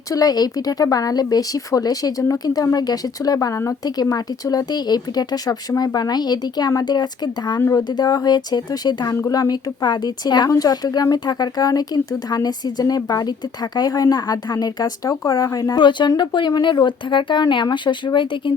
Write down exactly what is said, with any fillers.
চুলায় এই পিঠাটা বানালে বেশি ফোলে, সেই জন্য কিন্তু আমরা গ্যাসের চুলায় বানানোর থেকে মাটির চুলাতেই এই পিঠাটা সবসময় বানাই। এদিকে আমাদের আজকে ধান রোদে দেওয়া হয়েছে, তো সেই ধানগুলো আমি একটু পা দিচ্ছিলাম। এখন চট্টগ্রামে থাকার কারণে কিন্তু ধানের সিজনে বাড়িতে থাকাই হয় না, আর ধানের কাজটাও করা হয় না। প্রচন্ড পরিমাণে রোদ থাকার কারণে আমার শ্বশুরবাড়িতে কিন্তু